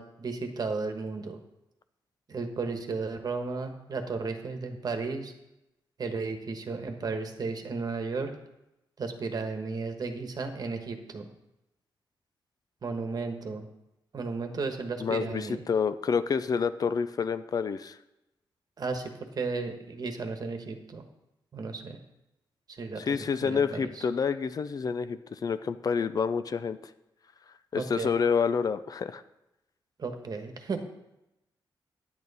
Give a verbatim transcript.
visitado del mundo: el Coliseo de Roma, la Torre Eiffel en París, el edificio Empire State en Nueva York, las pirámides de Giza en Egipto. Monumento. Monumento es en las Más pirámides. visitado, creo que es la Torre Eiffel en París. Ah, sí, porque Giza no es en Egipto. O no sé. Sí, la Sí, Torre sí es Eiffel en en Egipto, París. la de Giza sí es en Egipto, sino que en París va mucha gente. Ok, Está sobrevalorado. ok.